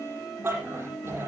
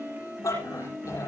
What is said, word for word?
(no speech)